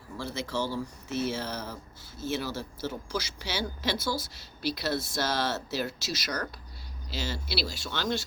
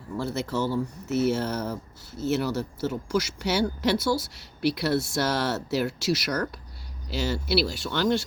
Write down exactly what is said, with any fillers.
what do they call them? The, uh, you know, the little push pen pencils, because uh, they're too sharp. And anyway, so I'm just